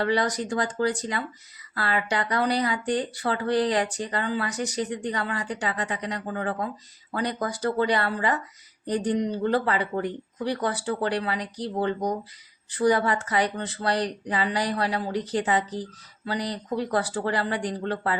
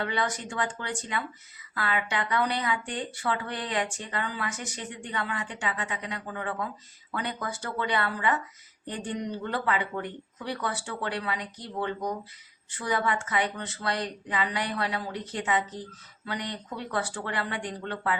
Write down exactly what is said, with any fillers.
Blouse সিদ্ধ ভাত করেছিলাম, আর টাকাও নেই হাতে, শর্ট হয়ে গেছে। কারণ মাসের শেষের দিকে আমার হাতে টাকা থাকে না কোনো রকম। অনেক কষ্ট করে আমরা এই দিনগুলো পার করি, খুবই কষ্ট করে, মানে কি বলবো, সুদা ভাত খাই, কোনো সময় রান্নাই হয় না, মুড়ি খেয়ে থাকি, মানে খুবই কষ্ট করে আমরা দিনগুলো পার